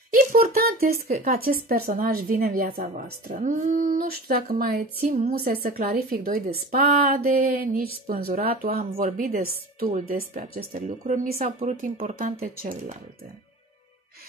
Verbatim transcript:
Important este că acest personaj vine în viața voastră. Nu știu dacă mai țin muse să clarific doi de spade, nici spânzuratul, am vorbit destul despre aceste lucruri, mi s-au părut importante celelalte.